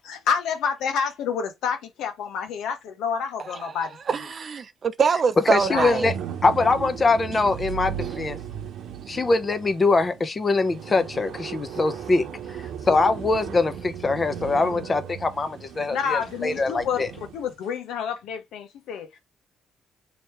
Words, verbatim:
I left out that hospital with a stocking cap on my head. I said, Lord, I hope don't nobody see me. But that was because so she nice. wouldn't let. I, but I want y'all to know, in my defense, she wouldn't let me do her hair. She wouldn't let me touch her because she was so sick. So I was gonna fix her hair. So I don't want y'all to think her mama just let her nah, live later like was, that. She was greasing her up and everything. She said,